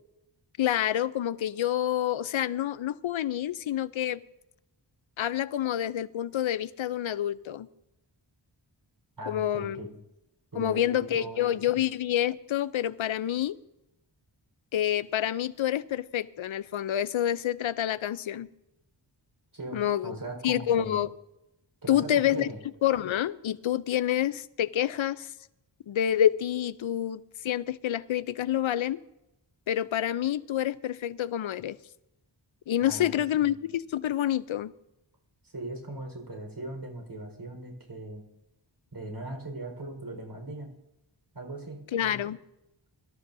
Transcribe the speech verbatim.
Claro, como que yo, o sea, no, no juvenil, sino que habla como desde el punto de vista de un adulto, Ah, ok, como, ok. como Tiene viendo que yo, otro... yo viví esto, pero para mí, eh, para mí tú eres perfecto en el fondo, eso de se trata la canción. Sí, o Como sea, decir, como que, como que no tú se te ves de esta prefiere. forma y tú tienes, te quejas de, de ti y tú sientes que las críticas lo valen, pero para mí tú eres perfecto como eres. Y no sé, Ah, creo que el mensaje es súper bonito. sí, es como de superación, de motivación, de que, de no dejarse llevar por lo que los demás digan. Algo así. Claro.